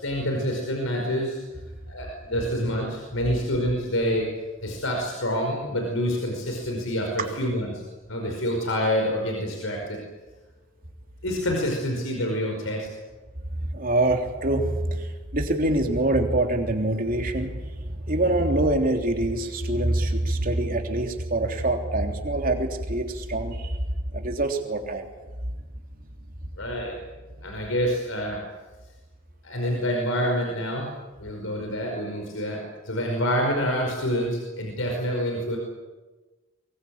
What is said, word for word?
same consistent matches uh, just as much. Many students they they start strong but lose consistency after a few months. You know, they feel tired or get distracted. Is consistency the real test? Uh, true. Discipline is more important than motivation. Even on low energy days, students should study at least for a short time. Small habits create strong uh, results over time. Right. And I guess uh, and then the environment now, we'll go to that, we'll move to that. So the environment around students, it definitely influ-